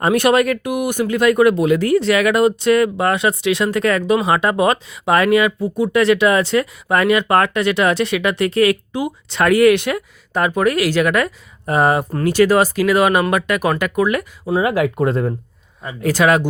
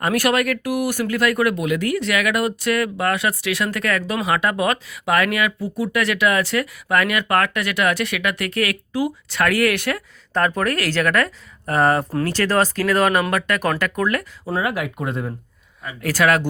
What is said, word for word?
আমি সবাইকে একটু সিম্পলিফাই করে বলে দিই, জায়গাটা হচ্ছে বারাসাত স্টেশন থেকে একদম হাঁটা পথ, পায়োনিয়ার পুকুরটা যেটা আছে, পায়োনিয়ার পার্কটা যেটা আছে সেটা থেকে একটু ছাড়িয়ে এসে তারপরেই এই জায়গাটায় নিচে দেওয়া স্ক্রিনে দেওয়া নাম্বারটায় কন্ট্যাক্ট করলে ওনারা গাইড করে দেবেন। এছাড়া